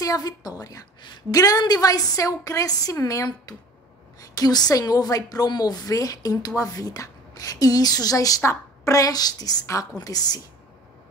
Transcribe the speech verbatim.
ser a vitória. Grande vai ser o crescimento que o Senhor vai promover em tua vida. E isso já está prestes a acontecer.